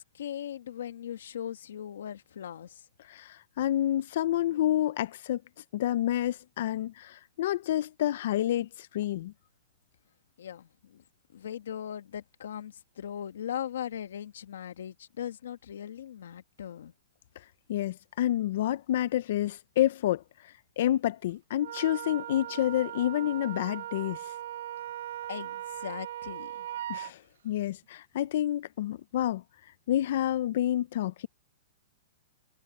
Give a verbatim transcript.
Scared when you shows your flaws. And someone who accepts the mess and not just the highlights reel. Yeah, whether that comes through love or arranged marriage does not really matter. Yes, and what matters is effort, empathy, and choosing each other even in the bad days. Exactly. Yes, I think, wow, we have been talking